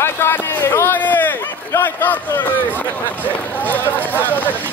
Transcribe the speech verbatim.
Vai Dani! Dani! Jij kan het!